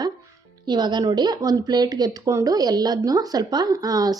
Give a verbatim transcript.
ಇವಾಗ ನೋಡಿ ಒಂದು ಪ್ಲೇಟ್ಗೆ ಎತ್ಕೊಂಡು ಎಲ್ಲದನ್ನೂ ಸ್ವಲ್ಪ